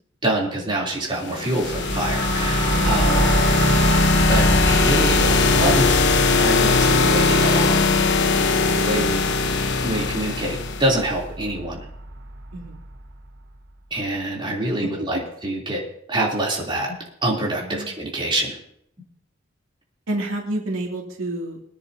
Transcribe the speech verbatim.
done because now she's got more fuel for the fire. Um, but really, months I know it's the way we communicate doesn't help anyone. Mhm. And I really would like to get have less of that unproductive communication. And have you been able to